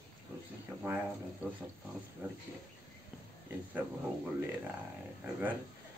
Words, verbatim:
तो उसने छपाया मैं तो सब पास करके ये सब हमको ले रहा है। अगर